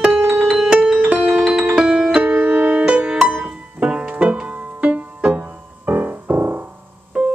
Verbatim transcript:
(no speech)